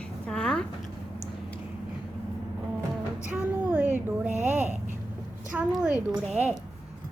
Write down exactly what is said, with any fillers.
자, 어, 찬호의 노래, 찬호의 노래